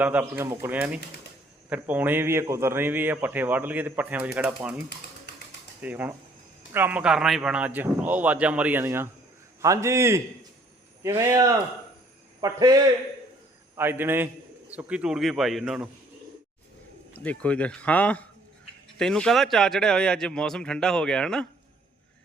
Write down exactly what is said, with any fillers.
ਤਾਂ ਆਪਣੀਆਂ ਮੁੱਕਣੀਆਂ ਨਹੀਂ, ਫਿਰ ਪਾਉਣੇ ਵੀ ਆ, ਕੁਤਰਨੇ ਵੀ ਆ, ਪੱਠੇ ਵੱਢ ਲਈਏ ਤੇ ਪੱਠਿਆਂ ਵਿੱਚ ਖੜਾ ਪਾਣੀ। ਤੇ ਹੁਣ ਕੰਮ ਕਰਨਾ ਹੀ ਪੈਣਾ ਅੱਜ। ਉਹ ਆਵਾਜ਼ਾਂ ਮਰੀ ਜਾਂਦੀਆਂ। ਹਾਂਜੀ ਕਿਵੇਂ ਆ ਪੱਠੇ? ਅੱਜ ਦਿਨੇ ਸੁੱਕੀ ਤੂੜਗੀ ਪਾਈ ਉਹਨਾਂ ਨੂੰ। ਦੇਖੋ ਇੱਧਰ। ਹਾਂ ਤੈਨੂੰ ਕਾਹਦਾ ਚਾਅ ਚੜਿਆ ਹੋਇਆ? ਅੱਜ ਮੌਸਮ ਠੰਡਾ ਹੋ ਗਿਆ ਹੈ ਨਾ।